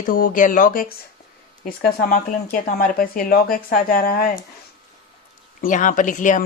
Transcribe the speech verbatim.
तो हो गया log x, इसका समाकलन किया तो हमारे पास ये log x आ जा रहा है। यहाँ पर लिख लिया हम